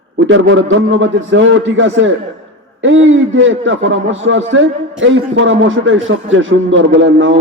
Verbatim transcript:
ওইটার পরে ধন্যবাদ দিচ্ছে, ও ঠিক আছে, এই যে একটা পরামর্শ আসছে, এই পরামর্শটাই সবচেয়ে সুন্দর, বলেন না।